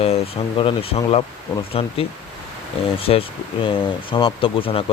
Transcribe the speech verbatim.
সাংগঠনিক সংলাপ অনুষ্ঠানটি শেষ সমাপ্ত ঘোষণা